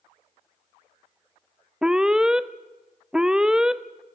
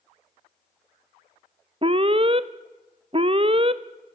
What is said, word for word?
(no speech)